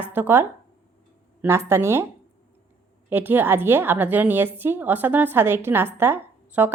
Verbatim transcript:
স্বাস্থ্যকর নাস্তা নিয়ে। এটি আজকে আপনাদের জন্য নিয়ে এসেছি। অসাধারণ স্বাদের একটি নাস্তা।